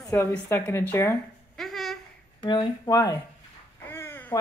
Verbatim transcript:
Sylvie's stuck in a chair? Uh-huh. Really? Why?